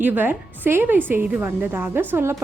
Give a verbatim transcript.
இவர் சேவை செய்து வந்ததாக சொல்லப்பட்டது.